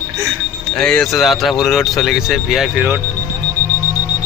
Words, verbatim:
এই হচ্ছে যাত্রাপুর রোড চলে গেছে ভিআইপি রোড।